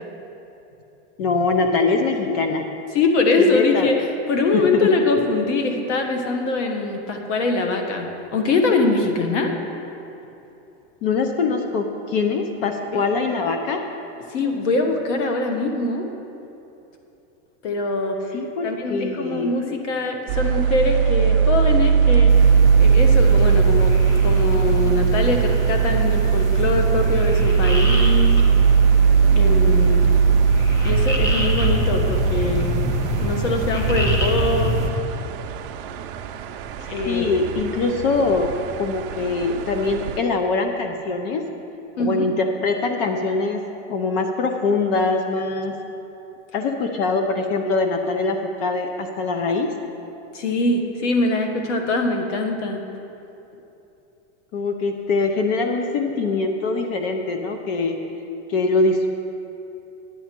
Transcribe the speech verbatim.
No, Natalia es mexicana. Sí, por eso Tiene la... dije, por un momento la confundí, estaba pensando en Pascuala y la Vaca, aunque ella también es mexicana. No las conozco. ¿Quién es Pascuala y la Vaca? Sí, voy a buscar ahora mismo. Pero sí, también es como música, son mujeres que jóvenes que eso, bueno, como, como Natalia, que rescatan el folclore propio de su país. Eh, eso es muy bonito porque no solo se van por el pop. Sí, eh, incluso como que también elaboran canciones, uh-huh. bueno, interpretan canciones como más profundas, más... ¿Has escuchado, por ejemplo, de Natalia Lafourcade Hasta la Raíz? Sí, sí, me las he escuchado todas, me encantan. Como que te generan un sentimiento diferente, ¿no? Que, que lo disfrutas